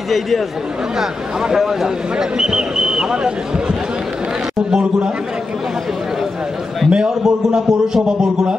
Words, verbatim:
Barguna mayor Barguna পৌরসভা বরগুনা